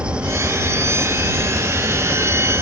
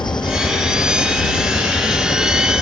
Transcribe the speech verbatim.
(no speech)